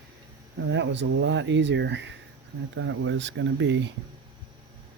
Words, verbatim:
Well, that was a lot easier than I thought it was going to be.